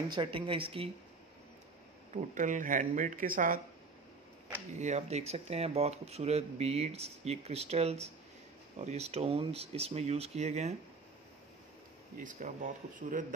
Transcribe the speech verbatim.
Setting है इसकी total handmade के साथ। ये आप देख सकते हैं बहुत खूबसूरत बीड्स, ये क्रिस्टल्स और ये स्टोन्स इसमें यूज़ किए गए हैं। ये इसका बहुत खूबसूरत